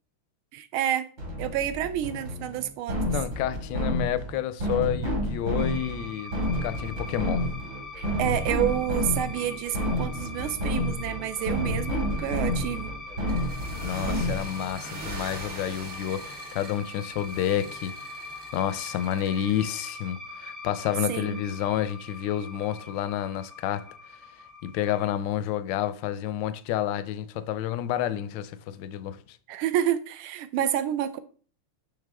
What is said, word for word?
É, eu peguei pra mim, né, no final das Não, contas. cartinha na minha época era só Yu-Gi-Oh! E cartinha de Pokémon. É, eu sabia disso por conta dos meus primos, né? Mas eu mesmo nunca tive. Nossa, era massa demais jogar Yu-Gi-Oh! Cada um tinha seu deck. Nossa, maneiríssimo. Passava na Sim. televisão, a gente via os monstros lá na- nas cartas e pegava na mão, jogava, fazia um monte de alarde. A gente só tava jogando um baralhinho se você fosse ver de longe. Mas sabe uma coisa?